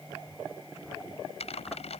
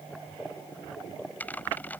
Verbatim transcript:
(no speech)